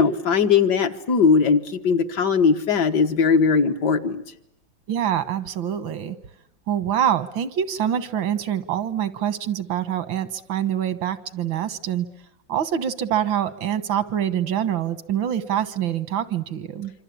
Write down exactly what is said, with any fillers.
finding that food and keeping the colony fed is very, very important. Yeah, absolutely. Well, wow. Thank you so much for answering all of my questions about how ants find their way back to the nest and also just about how ants operate in general. It's been really fascinating talking to you.